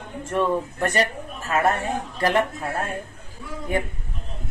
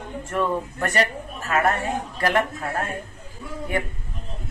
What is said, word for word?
जो बजट फाड़ा है, गलत फाड़ा है। ये